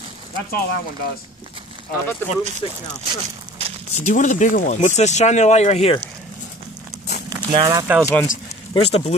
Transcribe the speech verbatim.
That's all that one does. All How right. about the boomstick now? So do one of the bigger ones. What's this shining light right here? Nah, not those ones. Where's the blue?